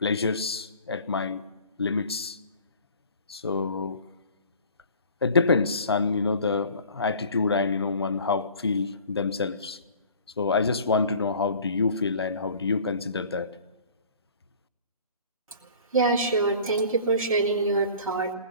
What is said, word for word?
pleasures at my limits. So it depends on you know the attitude and you know one how feel themselves. So I just want to know how do you feel and how do you consider that. Yeah, sure. Thank you for sharing your thought.